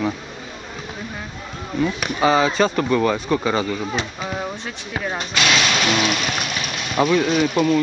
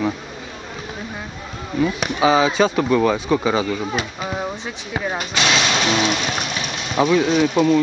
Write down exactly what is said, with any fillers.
Угу. Ну, а часто бывает? Сколько раз уже было? Э, уже четыре раза. А, а вы, по-моему,